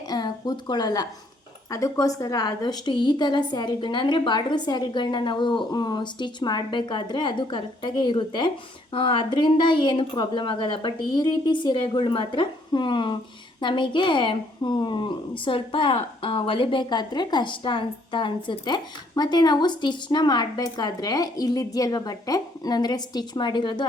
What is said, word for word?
ಕೂತ್ಕೊಳ್ಳಲ್ಲ. ಅದಕ್ಕೋಸ್ಕರ ಆದಷ್ಟು ಈ ಥರ ಸ್ಯಾರಿಗಳನ್ನ ಅಂದರೆ ಬಾರ್ಡ್ರ್ ಸ್ಯಾರಿಗಳನ್ನ ನಾವು ಸ್ಟಿಚ್ ಮಾಡಬೇಕಾದ್ರೆ ಅದು ಕರೆಕ್ಟಾಗೇ ಇರುತ್ತೆ, ಅದರಿಂದ ಏನು ಪ್ರಾಬ್ಲಮ್ ಆಗೋಲ್ಲ. ಬಟ್ ಈ ರೀತಿ ಸೀರೆಗಳು ಮಾತ್ರ ನಮಗೆ ಸ್ವಲ್ಪ ಹೊಲಿಬೇಕಾದ್ರೆ ಕಷ್ಟ ಅಂತ ಅನಿಸುತ್ತೆ. ಮತ್ತು ನಾವು ಸ್ಟಿಚ್ನ ಮಾಡಬೇಕಾದ್ರೆ ಇಲ್ಲಿದೆಯಲ್ವ ಬಟ್ಟೆ ಅಂದರೆ ಸ್ಟಿಚ್ ಮಾಡಿರೋದು